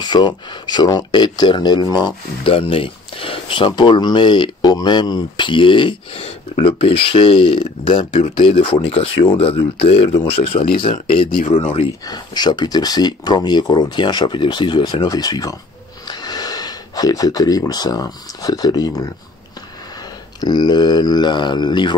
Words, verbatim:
sont, seront éternellement damnés. Saint Paul met au même pied le péché d'impureté, de fornication, d'adultère, d'homosexualisme et d'ivrognerie. Chapitre six, premier Corinthiens, chapitre six, verset neuf et suivant. C'est terrible ça, c'est terrible. L'ivrogne